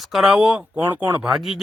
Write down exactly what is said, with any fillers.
કરાવો, કોણ કોણ ભાગી જાય.